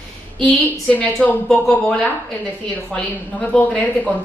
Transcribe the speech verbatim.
Y se me ha hecho un poco bola el decir, jolín, no me puedo creer que con